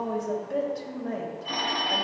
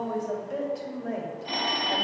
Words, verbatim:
Always a bit too late.